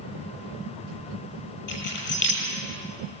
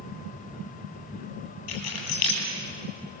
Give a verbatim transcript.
(no speech)